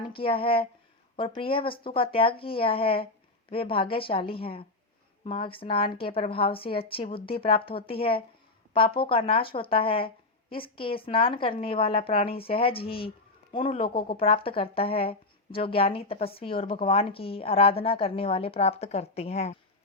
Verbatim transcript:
किया है और प्रिय वस्तु का त्याग किया है, वे भाग्यशाली हैं। माघ स्नान के प्रभाव से अच्छी बुद्धि प्राप्त होती है, पापों का नाश होता है। इसके स्नान करने वाला प्राणी सहज ही उन लोगों को प्राप्त करता है जो ज्ञानी, तपस्वी और भगवान की आराधना करने वाले प्राप्त करते हैं।